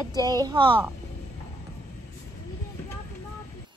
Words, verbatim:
Day, huh?